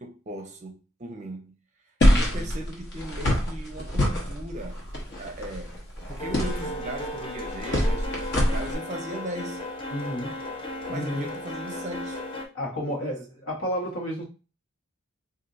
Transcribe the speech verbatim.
eu posso, por mim. Eu percebo que tem meio que uma cultura. É, porque eu nos lugares que eu viajei, nos lugares eu fazia dez. Uhum. Mas aqui eu tô fazendo sete. Ah, como. É, a palavra talvez não.